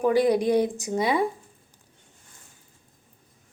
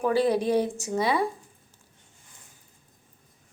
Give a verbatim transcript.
பொடி ரெடி ஆயிடுச்சுங்க.